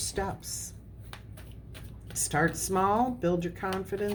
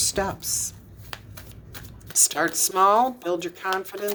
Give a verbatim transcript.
steps. Start small, build your confidence.